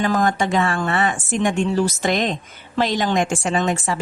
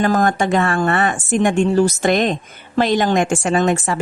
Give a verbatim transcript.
ng mga tagahanga si Nadine Lustre. May ilang netizen ang nagsabi